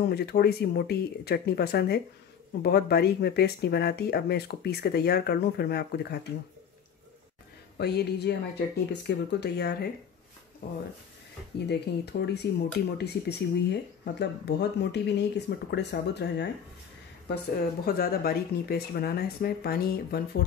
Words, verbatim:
मुझे थोड़ी सी मोटी चटनी पसंद है, बहुत बारीक मैं पेस्ट नहीं बनाती। अब मैं इसको पीस के तैयार कर लूँ, फिर मैं आपको दिखाती हूँ। और ये लीजिए हमारी चटनी पिस के बिल्कुल तैयार है। और ये देखें, ये थोड़ी सी मोटी मोटी सी पिसी हुई है, मतलब बहुत मोटी भी नहीं कि इसमें टुकड़े साबुत रह जाएं, बस बहुत ज़्यादा बारीक नहीं पेस्ट बनाना है। इसमें पानी वन फोर्थ